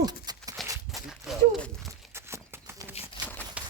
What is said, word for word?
Chu.